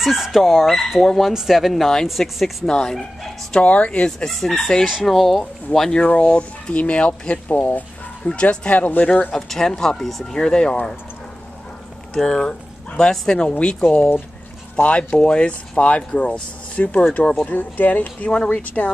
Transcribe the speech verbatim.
This is Star four one seven nine six six nine. Star is a sensational one-year-old female pit bull who just had a litter of ten puppies, and here they are. They're less than a week old, five boys, five girls. Super adorable. Daddy, do you want to reach down?